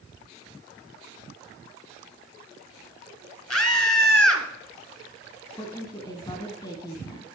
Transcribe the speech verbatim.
Put into a buttered baking pan.